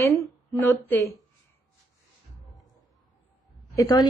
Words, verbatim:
en note. Ito